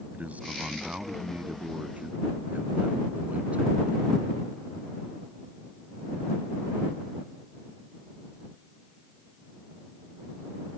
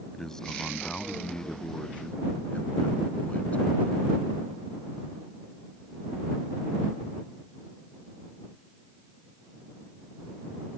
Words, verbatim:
It is of undoubted native origin and biblical antiquity.